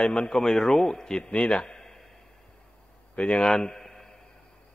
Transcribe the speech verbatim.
มันก็ไม่รู้จิตนี้นะเป็นอย่างนั้น